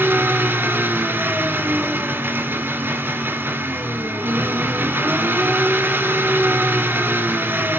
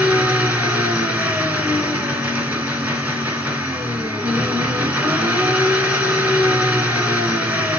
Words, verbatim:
(no speech)